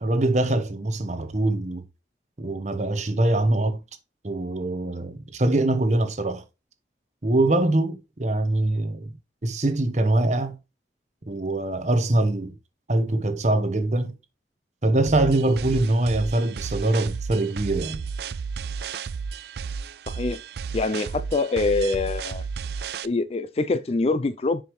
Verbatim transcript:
الراجل دخل في الموسم على طول و- وما بقاش يضيع نقط، وفاجئنا كلنا بصراحة. وبرضه يعني السيتي كان واقع، وارسنال حالته كانت صعبة جدا، فده ساعد ليفربول ان هو ينفرد بالصدارة بفرق كبير يعني. صحيح. يعني حتى آه، فكره ان يورجن كلوب